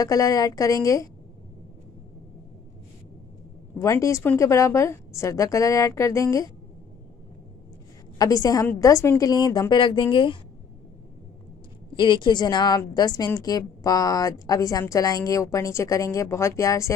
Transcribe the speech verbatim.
Colour add करेंगे, one teaspoon के बराबर जर्दा कलर ऐड कर देंगे। अब इसे हम दस मिनट के लिए दम पे रख देंगे। ये देखिए जनाब, दस मिनट के बाद अब इसे हम चलाएंगे, ऊपर नीचे करेंगे बहुत प्यार से।